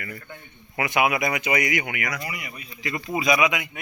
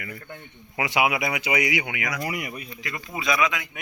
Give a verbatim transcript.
ਇਹਨੂੰ ਹੁਣ ਸ਼ਾਮ ਦਾ ਟਾਈਮ ਚਵਾਈ ਇਹਦੀ ਹੋਣੀ ਹੈ ਨਾ ਹੋਣੀ ਹੈ ਬਈ ਤੇ ਕੋਈ ਭੂਰ ਸਰਰਾ ਤਾਂ ਨਹੀਂ